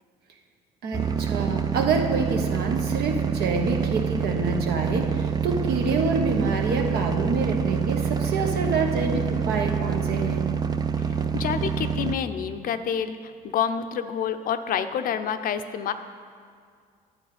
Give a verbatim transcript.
अच्छा, अगर कोई किसान सिर्फ जैविक खेती करना चाहे, तो कीड़े और बीमारियां काबू में रखने के सबसे असरदार जैविक उपाय कौन से हैं? जैविक खेती में नीम का तेल, गौमूत्र घोल और ट्राइकोडर्मा का इस्तेमाल